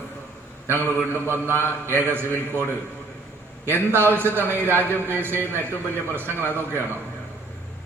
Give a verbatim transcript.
ഞങ്ങൾ വീണ്ടും വന്ന ഏക സിവിൽ കോഡ് എന്താവശ്യത്താണ് ഈ രാജ്യം ഫേസ് ചെയ്യുന്ന ഏറ്റവും വലിയ പ്രശ്നങ്ങൾ അതൊക്കെയാണോ?